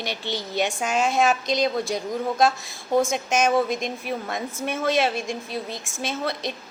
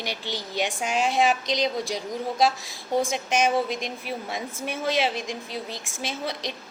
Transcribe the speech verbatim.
Definitely yes आया है आपके लिए वो ज़रूर होगा। हो सकता है वो विद इन फ्यू मंथ्स में हो या विद इन फ्यू वीक्स में हो, इट